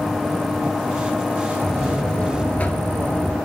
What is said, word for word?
(no speech)